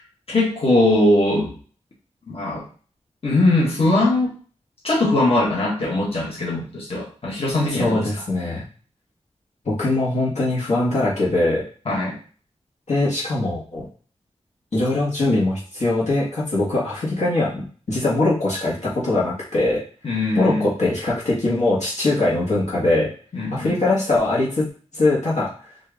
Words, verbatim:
結構、まあ、うん、不安、ちょっと不安もあるかなって思っちゃうんですけど、僕としては。あの、ヒロさん的にはどそうでうですか？すね。僕も本当に不安だらけで、はい。で、しかも、いろいろ準備も必要で、かつ僕はアフリカには、実はモロッコしか行ったことがなくて、うモロッコっん、て比較的もう地中海の文化で、うん、うアフリカん、らしさはありつつ、ただ、